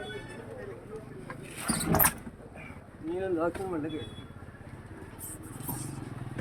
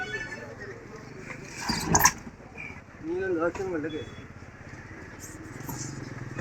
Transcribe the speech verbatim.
ನೀನೊಂದು ಹಾಕಿ